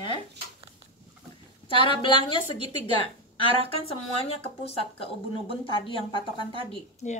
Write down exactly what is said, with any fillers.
Cara belahnya segitiga, arahkan semuanya ke pusat, ke ubun-ubun tadi yang patokan tadi. Yeah.